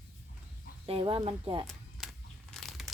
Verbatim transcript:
แต่ว่ามันจะ